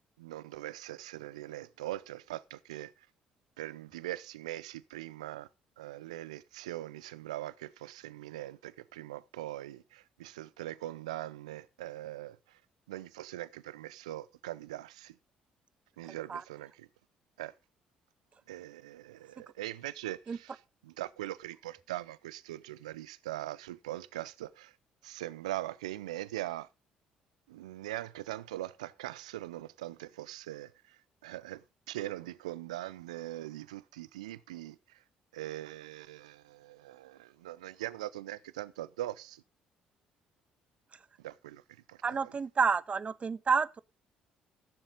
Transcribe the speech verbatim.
non dovesse essere rieletto, oltre al fatto che per diversi mesi prima eh, le elezioni sembrava che fosse imminente, che prima o poi, viste tutte le condanne, eh, non gli fosse neanche permesso candidarsi, quindi sarebbe stato Infatti, neanche... eh. sì, E, co- e invece, il pro- da quello che riportava questo giornalista sul podcast, sembrava che i media neanche tanto lo attaccassero, nonostante fosse eh, pieno di condanne di tutti i tipi, e no- non gli hanno dato neanche tanto addosso, da quello che hanno riportavano. tentato, hanno tentato